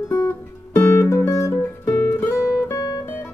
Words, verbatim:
(no speech)